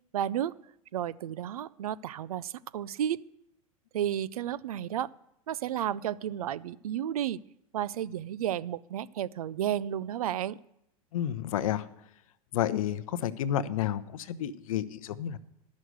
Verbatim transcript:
và nước, rồi từ đó nó tạo ra sắt oxit. Thì cái lớp này đó, nó sẽ làm cho kim loại bị yếu đi và sẽ dễ dàng mục nát theo thời gian luôn đó bạn. Ừm, vậy à? Vậy có phải kim loại nào cũng sẽ bị gỉ giống như là